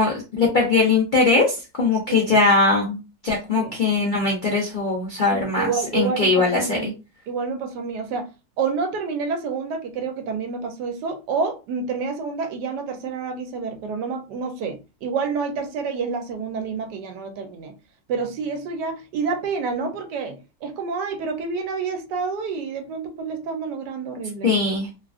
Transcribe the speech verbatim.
le perdí el interés, como que ya, ya como que no me interesó saber más Igual, en igual qué me iba la pasó, serie. igual me pasó a mí, o sea, o no terminé la segunda, que creo que también me pasó eso, o mm, terminé la segunda y ya una tercera no la quise ver, pero no, ma- no sé, igual no hay tercera y es la segunda misma que ya no la terminé. Pero sí, eso ya, y da pena, ¿no? Porque es como, ay, pero qué bien había estado y de pronto pues le estaba malogrando horrible. Sí.